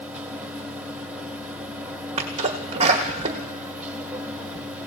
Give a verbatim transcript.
(no speech)